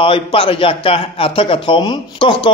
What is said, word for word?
อยปรยากาศอัฐกถมก็